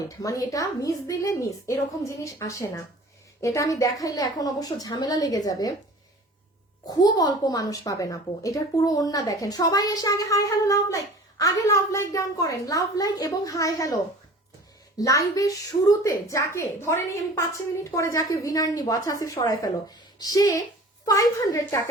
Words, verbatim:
মানে এটা মিস দিলে মিস, এরকম জিনিস আসে না। এটা আমি দেখাইলে এখন অবশ্য ঝামেলা লেগে যাবে, খুব অল্প মানুষ পাবেন আপু। এটার পুরো ওড়না দেখেন, সবাই এসে আগে হাই হ্যালো লাভ লাইক, আগে লাভ লাইক ডান করেন, লাভ লাইক এবং হাই হ্যালো। লাইভের শুরুতে যাকে ধরেনি আমি পাঁচ মিনিট পরে যাকে উইনার নিব, আচ্ছা আসিফ সরাই ফেলো, সে ফাইভ হান্ড্রেড টাকা